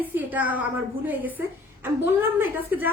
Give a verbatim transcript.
এটা আমার ভুল হয়ে গেছে। আমি বললাম না এটা আজকে